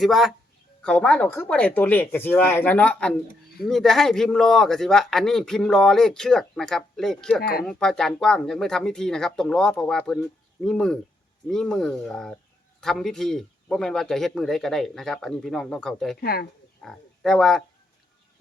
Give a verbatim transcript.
สิว่าเข้ามาเราคือบ่ได้ตัวเลขก็สิว่าแล้วเนาะอันมีแต่ให้พิมพ์รอก็สิว่าอันนี้พิมพ์รอเลขเชือกนะครับเลขเชือกของพระอาจารย์กว้างยังไม่ทำพิธีนะครับต้องรอเพราะว่าเพิ่นมีมือมีมือทำพิธีบ่แม่นว่าจะเฮ็ดมือใดก็ได้นะครับอันนี้พี่น้องต้องเข้าใจค่ะแต่ว่า